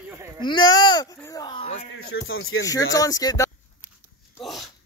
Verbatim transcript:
No! Let's do shirts on skins. Shirts guys. on skin.